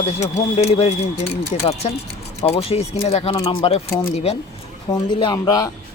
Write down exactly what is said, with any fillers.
দেশে home delivery নিতে চাচ্ছেন অবশ্যই স্ক্রিনে দেখানো নাম্বারে ফোন দিবেন। ফোন দিলে আমরা